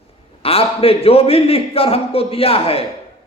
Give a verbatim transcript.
आपने जो भी लिखकर हमको दिया है